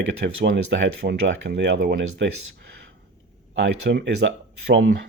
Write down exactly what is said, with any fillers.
negatives. One is the headphone jack and the other one is this item, is that from